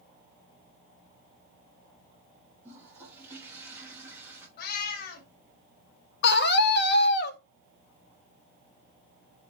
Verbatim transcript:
(no speech)